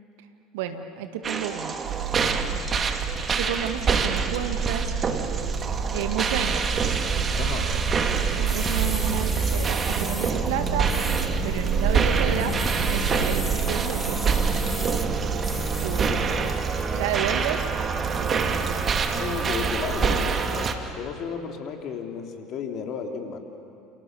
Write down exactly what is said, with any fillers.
Bueno, ahí te pongo uno. Supongamos que te encuentras eh, muy grande. Plata, pero en una billetera. ¿La devuelves? Yo no soy una persona que necesite dinero de alguien más.